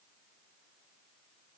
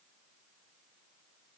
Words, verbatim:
(no speech)